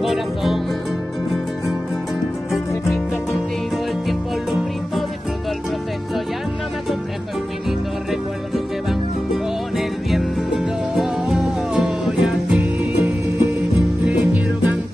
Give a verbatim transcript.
corazón. Repito contigo el tiempo lumbrito, disfruto el proceso, ya no más complejo, infinito, recuerdos no se van con el viento.